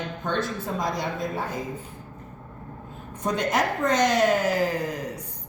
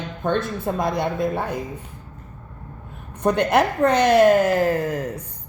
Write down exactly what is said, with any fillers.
purging somebody out of their life. For the Empress,